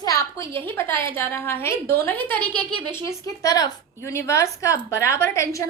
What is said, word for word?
आपको यही बताया जा रहा है दोनों ही तरीके की विशेष की तरफ यूनिवर्स का बराबर टेंशन